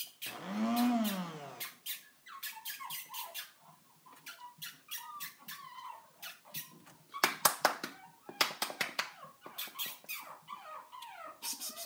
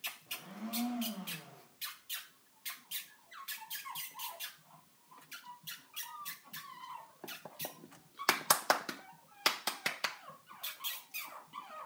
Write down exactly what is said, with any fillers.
(no speech)